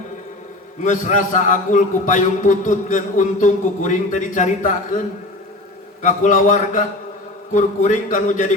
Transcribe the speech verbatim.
geus rasa agul ku payung pututkeun untung ku kuring teh dicaritakeun ka kulawarga kur kuring kanu jadi